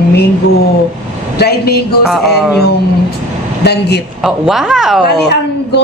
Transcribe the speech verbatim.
mango, dried mangoes, uh-oh, and yung danggit. Oh, wow! Bali, ang